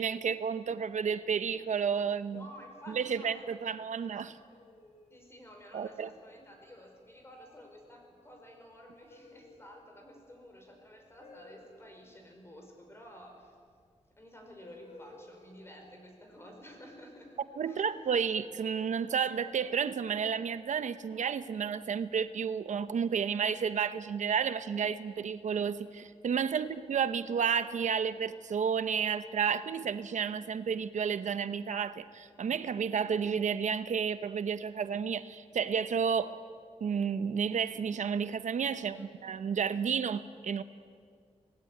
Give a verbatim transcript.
neanche conto proprio del pericolo. No, Invece infatti no. penso tua nonna. Sì, sì, no, mia nonna si era Povera. spaventata. Io s- mi ricordo solo questa cosa enorme che salta da questo muro, cioè attraversa la strada e sparisce nel bosco, però ogni tanto glielo rinfaccio, mi diverte questa cosa. Eh, Purtroppo, i- insomma, non so da te, però insomma nella mia zona i cinghiali sembrano sempre più, o comunque gli animali selvatici in generale, ma i cinghiali sono pericolosi, sembrano sempre più abituati alle persone, al tra- e quindi si avvicinano sempre di più alle zone abitate. A me è capitato di vederli anche proprio dietro casa mia, cioè dietro, mh, nei pressi diciamo di casa mia c'è un, un giardino enorme